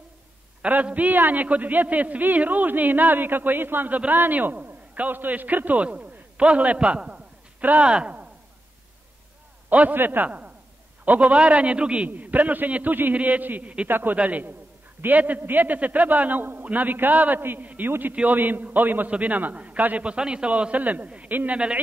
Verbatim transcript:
razbijanje kod djece svih ružnih navika koje je Islam zabranio, kao što je škrtost, pohlepa, strah, osveta, ogovaranje drugih, prenošenje tuđih riječi i tako dalje. Dijete, dijete se treba navikavati i učiti ovim, ovim osobinama. Kaže poslanik sallallahu alejhi ve sellem: "Innamal